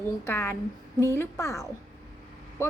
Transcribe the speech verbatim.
วงการนี้หรือเปล่าว่า